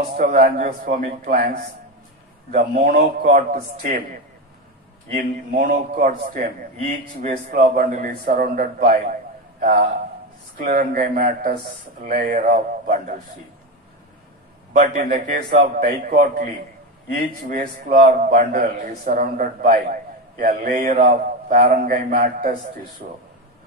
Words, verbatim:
Most of the angiospermic glands, the monocot stem. In monocot stem, each vascular bundle is surrounded by a sclerenchymatous layer of bundle sheath. But in the case of dicot leaf, each vascular bundle is surrounded by a layer of parenchymatous tissue.